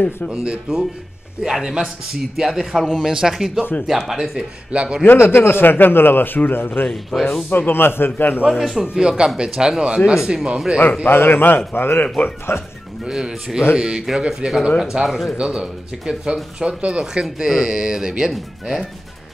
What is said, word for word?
sí. donde tú... Además, si te ha dejado algún mensajito, sí. te aparece la corriente. Yo lo tengo sacando la basura al rey, pues un poco sí. más cercano. Pues es un tío sí. campechano, al sí. máximo, hombre. Bueno, tío. padre más, padre, pues padre. Sí, pues, creo que friega los cacharros sí. y todo. Sí, es que son, son todo gente sí. de bien, ¿eh?